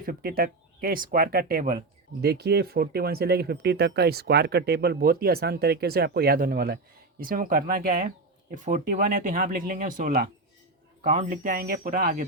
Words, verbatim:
Fifty तक के square का टेबल। देखिए फोर्टी वन से लेकर फिफ्टी तक का स्क्वायर का टेबल बहुत ही आसान तरीके से आपको याद होने वाला है। इसमें वो करना क्या है, ये फोर्टी वन है तो यहाँ पर लिख लेंगे सोलह, काउंट लिखते आएंगे पूरा आगे